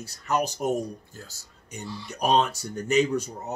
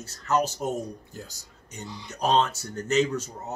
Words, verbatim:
household. Yes. And the aunts and the neighbors were all